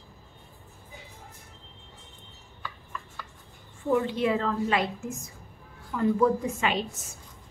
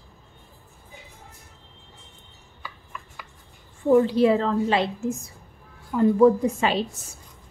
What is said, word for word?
Fold here on like this on both the sides.